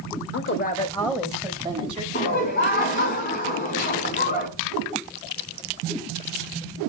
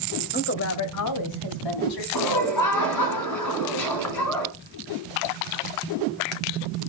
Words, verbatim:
Uncle Robert always took furniture.